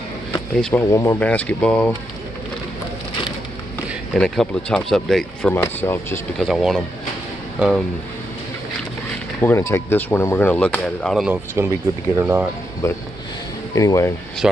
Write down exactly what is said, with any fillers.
baseball, one more basketball, and a couple of Topps update for myself just because I want them. Um, we're gonna take this one and we're gonna look at it. I don't know if it's gonna be good to get or not, but anyway, so